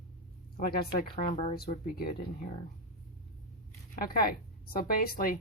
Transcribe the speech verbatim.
Like I said, cranberries would be good in here. Okay, so basically